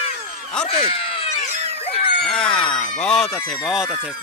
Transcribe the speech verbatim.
और तेज। हाँ बहुत अच्छे बहुत अच्छे।